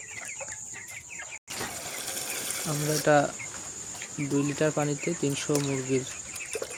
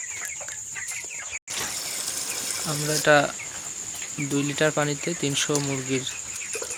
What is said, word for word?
আমরা এটা দুই লিটার পানিতে তিনশো মুরগির